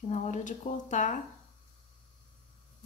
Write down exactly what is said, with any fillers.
que na hora de cortar